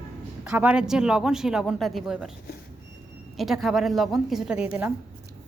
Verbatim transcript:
খাবারের যে লবণ সেই লবণটা দিব এবার। এটা খাবারের লবণ কিছুটা দিয়ে দিলাম।